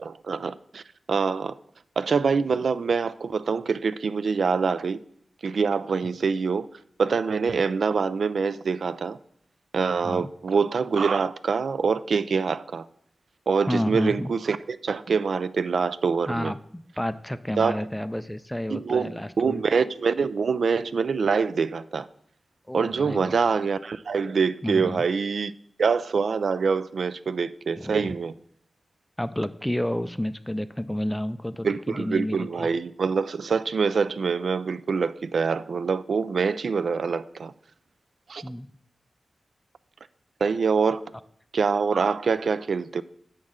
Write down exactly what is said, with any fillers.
हाँ, हाँ। अ, अच्छा भाई, मतलब मैं आपको बताऊं, क्रिकेट की मुझे याद आ गई, क्योंकि आप वहीं से ही हो। पता है, मैंने अहमदाबाद में मैच देखा था। आ, वो था गुजरात का और केकेआर का, और हाँ जिसमें हाँ हाँ। रिंकू सिंह ने छक्के मारे थे लास्ट ओवर में। हाँ, पांच छक्के मारे थे, बस ऐसा ही होता वो है लास्ट वो में। मैच मैंने वो मैच मैंने लाइव देखा था। ओ और जो भाई। मजा आ गया ना लाइव देख के हाँ, भाई, क्या स्वाद आ गया उस मैच को देख के, सही में। आप लक्की हो, उस मैच को देखने को मिला, हमको तो टिकट बिल्कुल ही नहीं बिल्कुल मिली थी। भाई, मतलब स- सच में सच में मैं बिल्कुल लकी था यार, मतलब वो मैच ही बड़ा अलग था। हम्म। सही है। और क्या, और आप क्या क्या खेलते हो?